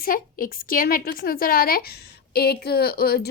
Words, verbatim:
है, एक square matrix नज़र आ रहा है, एक